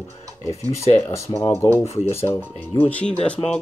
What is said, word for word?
if you set a small goal for yourself and you achieve that small